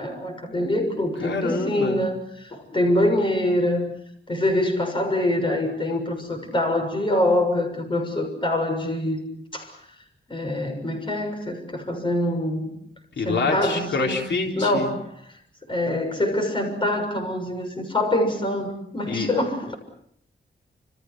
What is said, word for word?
É uma academia clube, tem Caramba. piscina, tem banheira, tem serviço de passadeira, aí tem um professor que dá aula de yoga, tem um professor que dá aula de... É, como é que é? Que você fica fazendo... Pilates, sentado, crossfit? Não, é, que você fica sentado com a mãozinha assim, só pensando. Como é que e... chama?